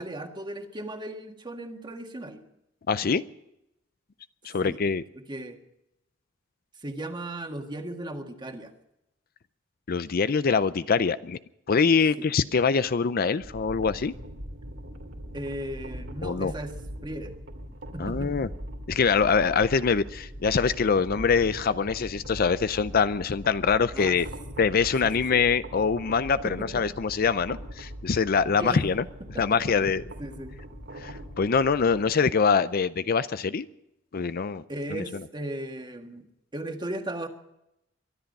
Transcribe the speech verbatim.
sale harto del esquema del shonen tradicional. ¿Ah, sí? ¿Sobre Sí, qué? porque se llama Los diarios de la boticaria. Los diarios de la boticaria. Me- ¿Puede que, Sí. es- que vaya sobre una elfa o algo así? Eh, ¿O no, no? esa es Frieren. Ah, es que a, lo- a- a veces me, ya sabes que los nombres japoneses estos a veces son tan, son tan raros Ah, que te ves un sí, sí. anime o un manga, pero no sabes cómo se llama, ¿no? Esa es la, la Claro. magia, ¿no? La magia de. Sí, sí. Pues no, no, no, no sé de qué va, de, de qué va esta serie. Porque no, no me suena. Es, eh, es una historia, estaba.